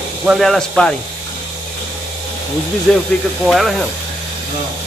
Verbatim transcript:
quando elas parem. Os bezerros ficam com elas, não? Não.